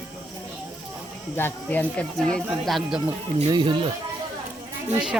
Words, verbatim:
যাক প্রিয়াঙ্কা দিয়ে একটু জাঁকজমক করলেই হলো।